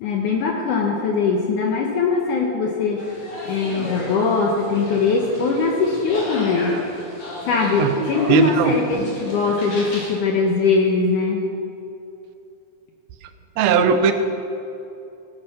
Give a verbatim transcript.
É bem bacana fazer isso, ainda mais que é uma série que você é, já gosta, tem interesse, ou já assistiu também, sabe? Sempre é uma então, série que a gente gosta de assistir várias vezes, né? É, eu,